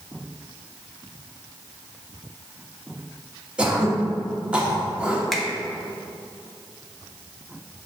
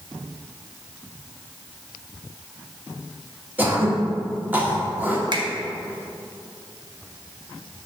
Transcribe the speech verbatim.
(no speech)